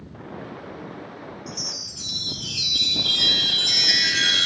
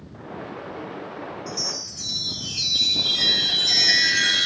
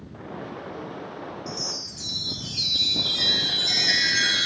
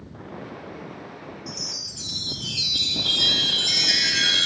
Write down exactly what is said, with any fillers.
(no speech)